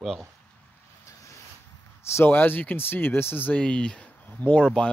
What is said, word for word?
well. So as you can see, this is a more bio